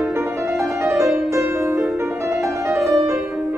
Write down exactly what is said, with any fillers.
(no speech)